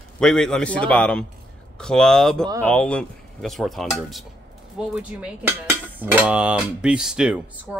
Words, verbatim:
Wait, wait, let me Club. see the bottom. Club, Club. all, that's worth hundreds. What would you make in this? Um, beef stew. Squirrel.